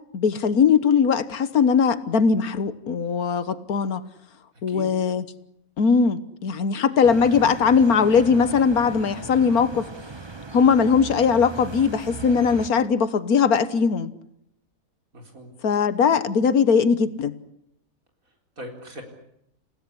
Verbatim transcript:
بيخلّيني طول الوقت حاسة إن أنا دمي محروق وغضبانة و أكيد. إمم، يعني حتى لمّا آجي بقى أتعامل مع ولادي مثلًا بعد ما يحصل لي موقف هُم ما لهمش أي علاقة بيه، باحس إن أنا المشاعر دي بافضّيها بقى فيهم، مفهوم. فده ب ده بيضايقني جدًا. طيب خ